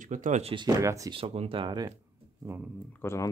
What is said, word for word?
quattordici, sì ragazzi, so contare, non, cosa non